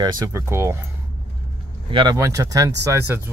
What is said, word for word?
They're super cool. We got a bunch of tent sites as well.